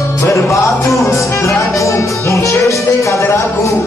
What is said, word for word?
Bărbatul, dragul, muncește ca dracu.